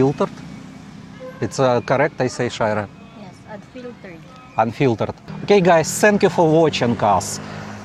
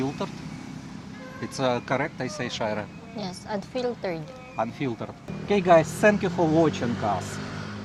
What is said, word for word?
Filtered? It's uh, correct, I say, Shaira? Yes, unfiltered. Unfiltered. Okay, guys, thank you for watching us.